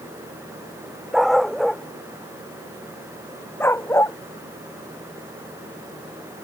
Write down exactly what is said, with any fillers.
(no speech)